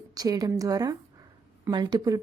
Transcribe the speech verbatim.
చేయడం ద్వారా మల్టిపుల్